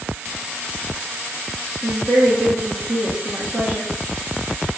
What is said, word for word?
I am very grateful to do this for my pleasure.